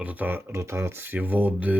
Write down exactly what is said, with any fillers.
rota, rotację wody,